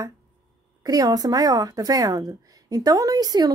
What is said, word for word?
criança maior, tá vendo? Então, eu não ensino